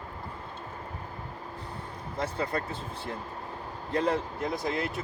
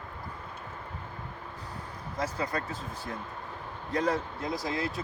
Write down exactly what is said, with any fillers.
That's perfectly suficiente. Ya, la, ya les había dicho